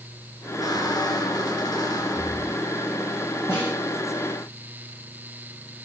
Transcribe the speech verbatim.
(no speech)